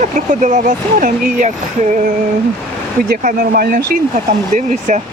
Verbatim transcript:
Проходила в Азором і як будь-яка нормальна жінка, там дивлюся,